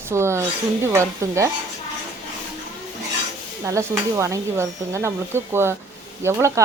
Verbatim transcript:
சு சுண்டி வறுத்துங்க. நல்லா சுண்டி வணங்கி வறுத்துங்க. நம்மளுக்கு எவ்வளோ